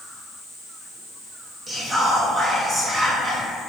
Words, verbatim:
It always happens.